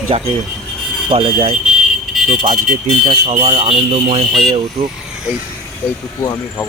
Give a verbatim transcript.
যাকে বলা যায়। তো আজকের দিনটা সবার আনন্দময় হয়ে উঠুক, এই এইটুকু আমি